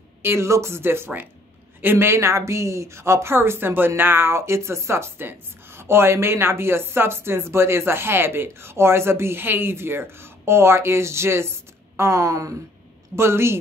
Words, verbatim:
it looks different. It may not be a person, but now it's a substance. Or it may not be a substance, but it's a habit, or it's a behavior, or it's just um, belief.